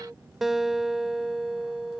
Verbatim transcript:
(no speech)